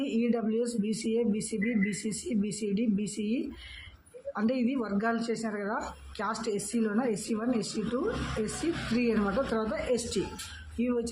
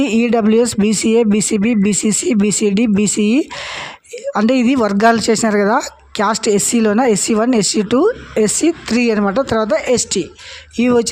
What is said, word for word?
EWS, BCA, BCB, BCC, BCD, BCE అంటే ఇది వర్గాలు చేసినారు కదా. Caste ఎస్సీలోన SC one, SC two, SC three అనమాట. తర్వాత ఎస్టీ ఇవి వచ్చి